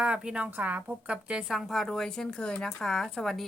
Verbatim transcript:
พี่น้องค่ะพบกับใจซังพารวยเช่นเคยนะคะสวัสดี